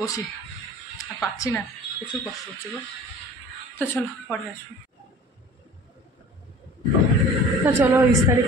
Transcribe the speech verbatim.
বসি, আর পাচ্ছি না, প্রচুর কষ্ট হচ্ছে গো। তো চলো পরে আসবো। তো চলো ইস্তারি